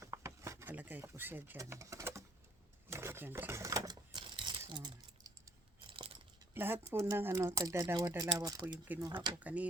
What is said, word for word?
Palagay ko siya dyan. Dyan siya. So, lahat po ng ano, tagdalawa-dalawa po yung kinuha ko kanina.